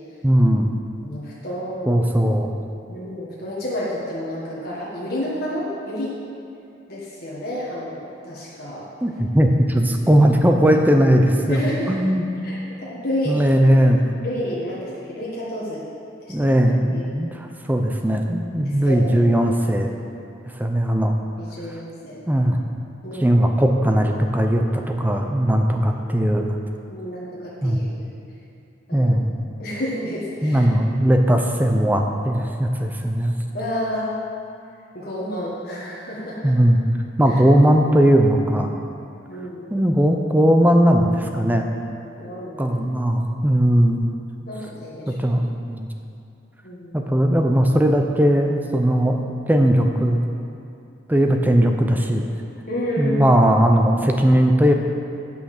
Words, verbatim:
うん。もう布団、そうそうん、布団一枚とってもなんか柄、百合の花百合ですよね。あの、確か。う。えっと、そこまで覚えてないですよ。ルイ、えルイ、何でしたっけルイ・キャトーズでしえ、えたっけルイえ、そうですね。ルイですよね。じゅうよん世ですよね。あの、ルイじゅうよん世。うん。秦は国家なりとか言ったとか、なんとかっていう、うん、なんとかっうん、ていう。あの、ええ、です。あの、レタスセモアっていうやつですよね。わあ、傲慢。うん。まあ、傲慢というのか、うん。ご傲慢なんですかね。かなんで、な。うん。なんて言うんでしょう。ちょっと、うん。やっぱ、やっぱまあ、それだけ、その、権力といえば権力だし、うん。まあ、あの、責任といえば